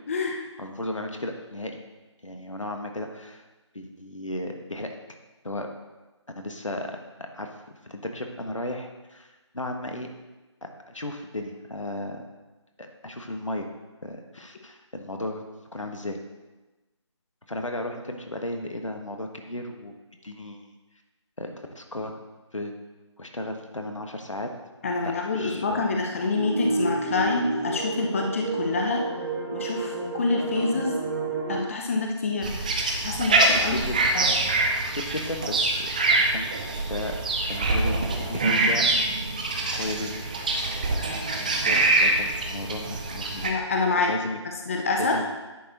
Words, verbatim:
هو المفروض هو ما يعملش كده نهائي، يعني هو نوعًا ما كده بي بيحرقِك، اللي هو أنا لسه عارف في الinternship أنا رايح نوعًا ما إيه، أ أشوف الدنيا، آآ أشوف المَيّة، آآ الموضوع بيكون عامل إزاي، فأنا فجأة أروح internship ألاقي إيه ده الموضوع كبير وبيدّيني آآ تاسكات ب واشتغل تمن، عشر ساعات، أنا من لأ أول مش أسبوع كانوا بيدخّلوني meetings مع client أشوف الbudget كلّها وأشوف كل الphases. أنا كنت حاسة إن ده كتير، كنت حاسة إن ده كتير كتير جدًا، أوي. كتير جدًا بس كان كان ده وال ده ده كان الموضوع م م أنا أنا معاك، لازم ي بس لازم للأسف ي